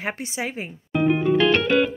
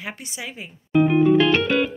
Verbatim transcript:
Happy saving!